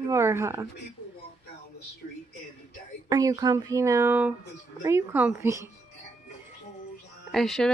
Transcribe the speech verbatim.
Vorha. Are you comfy now? Are you comfy? I should